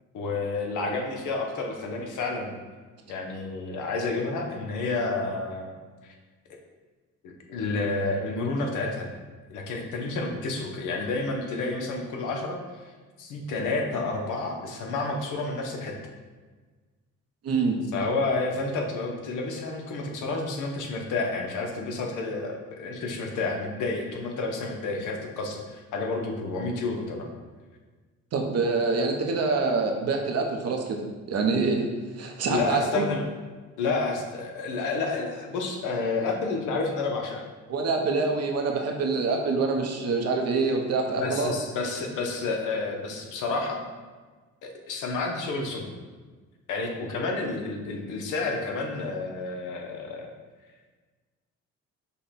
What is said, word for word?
واللي عجبني فيها اكتر اللي خلاني فعلا يعني عايز اجيبها ان هي ال- المرونه بتاعتها. لكن التانيين كانوا بيتكسروا، يعني دايما تلاقي مثلا من كل عشرة في ثلاثة أربعة السماعة مكسورة من نفس الحتة. امم. فهو فأنت بتبقى بتلبسها ممكن ما تكسرهاش، بس ما أنتش مرتاح، يعني مش عايز تلبسها تح... أنت مش مرتاح، متضايق طول ما أنت لابسها، متضايق خايف تتكسر. حاجة برضو ب أربعمية يورو، تمام. طب آه، يعني انت كده بعت الابل خلاص كده يعني سحبت لا عليهم. هستخدم. لا هست... لا, لا, لا بص، آه... أبل أنت عارف إن أنا بعشقها. وانا ابلاوي وانا بحب الابل وانا مش مش عارف ايه وبتاع بس فخلاص. بس بس آه... بس بصراحة السماعات دي شغل سوني يعني. وكمان ال ال ال السعر كمان آه،